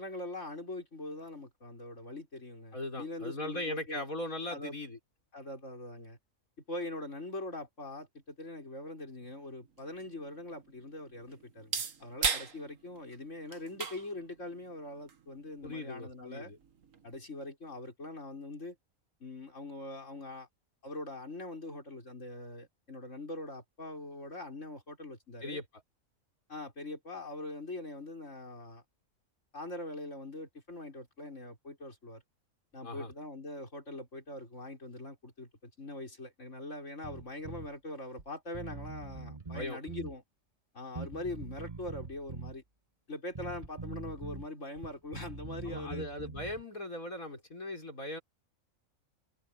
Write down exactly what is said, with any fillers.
எல்லாம் அனுபவிக்கும் போது தான் நமக்கு அதோட வலி தெரியுங்க. அதுதான். வெளியிலேருந்து அதனால தான் எனக்கு சொல்லும்போது அவ்வளோ நல்லா அத தெரியுது. அதான் அதான் அதாங்க. இப்போ என்னோட நண்பரோட அப்பா கிட்டத்தட்ட எனக்கு விவரம் தெரிஞ்சுங்க. ஒரு பதினைந்து வருடங்கள் அப்படி இருந்து அவர் இறந்து போயிட்டாருங்க. அவரால கடைசி வரைக்கும் எதுவுமே ஏன்னா ரெண்டு கையும் ரெண்டு காலுமே அவரால வந்து இந்த மாரி புரியுதுங்க, ஆனதுனால, புரியுது. கடைசி வரைக்கும் அவருக்கெல்லாம் நான் வந்து வந்து ம் அவங்க அவங்க அவரோட அண்ணன் வந்து ஹோட்டல் வச்சு அந்த என்னோட நண்பரோட அப்பாவோட அண்ணன் ஹோட்டல் வச்சிருந்தாரு. பெரியப்பா. ஆ பெரியப்பா அவரு வந்து என்னைய வந்து நான் சாயந்தரம் வேளையில வந்து டிஃபன் வாங்கிட்டு வரதுக்குலாம் என்னைய போயிட்டு வர சொல்லுவாரு. நான் ஆஹா. போயிட்டு தான் வந்து ஹோட்டல்ல போயிட்டு அவருக்கு வாங்கிட்டு வந்துலாம் குடுத்துக்கிட்டு இருப்பேன் சின்ன வயசுல. எனக்கு நல்லா ஏன்னா அவர் பயங்கரமா மிரட்டுவாரு. அவர பார்த்தாவே நாங்கலாம் பயம் பயம். நடுங்கிருவோம். ஆ அவர் மாரி மிரட்டுவாரு அப்படியே ஒரு மாரி. சில பேத்தெல்லாம் பார்த்தோம்னா நமக்கு ஒரு மாரி பயமா இருக்கும்ல. அந்த மாரி ஆமா. அவரு அது அது பயம்ன்றத விட நம்ம சின்ன வயசுல பயம்